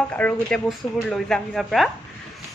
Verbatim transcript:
আৰু গোটে বস্তুবোৰ লৈ যাম ইয়াৰ পৰা